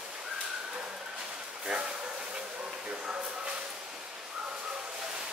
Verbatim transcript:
Oke. Yuk.